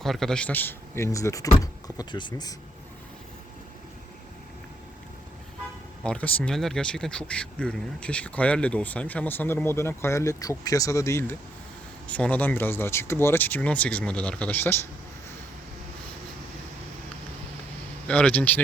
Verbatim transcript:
arkadaşlar. Elinizle tutup kapatıyorsunuz. Arka sinyaller gerçekten çok şık görünüyor. Keşke Kayar L E D olsaymış ama sanırım o dönem Kayar L E D çok piyasada değildi. Sonradan biraz daha çıktı. Bu araç iki bin on sekiz model arkadaşlar. Ve aracın içine